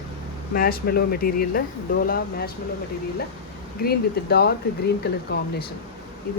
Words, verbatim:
Marshmallow மெட்டீரியலில், Dola marshmallow மெட்டீரியலில் green with dark green colour combination. இது